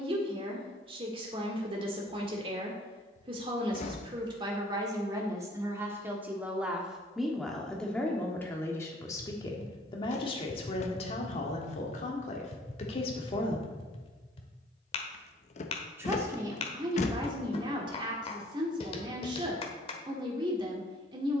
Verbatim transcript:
you here?" she exclaimed with a disappointed air, whose hollowness was proved by her rising redness and her half-guilty low laugh. Meanwhile, at the very moment her ladyship was speaking, the magistrates were in the town hall in full conclave, the case before them. "Trust me, I advise you now to act as a sensible man should. Only read them, and you will